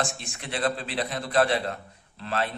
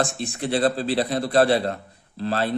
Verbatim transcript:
इसके जगह पे भी रखें तो क्या हो जाएगा, माइनस